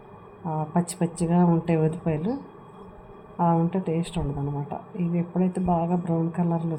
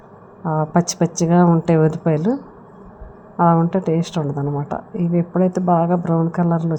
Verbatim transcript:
పచ్చి పచ్చిగా ఉంటాయి ఉల్లిపాయలు, అలా ఉంటే టేస్ట్ ఉండదు అనమాట. ఇవి ఎప్పుడైతే బాగా బ్రౌన్ కలర్లో